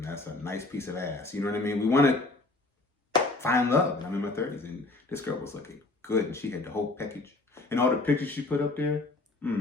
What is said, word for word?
That's a nice piece of ass. You know what I mean? We want to find love. And I'm in my thirties, and this girl was looking good, and she had the whole package. And all the pictures she put up there,